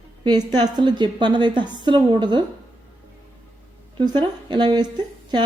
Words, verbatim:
వేస్తే అస్సలు చెప్పు అన్నది అయితే అస్సలు ఊడదు. చూసారా ఎలా వేస్తే చాలా